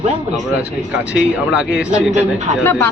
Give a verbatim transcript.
আমরা আজকে কাছেই আমরা আগে এসেছি এখানে না